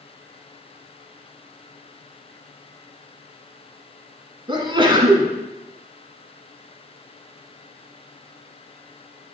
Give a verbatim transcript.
(no speech)